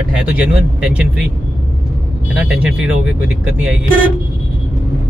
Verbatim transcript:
है तो genuine, tension free है ना, टेंशन फ्री रहोगे, कोई दिक्कत नहीं आएगी।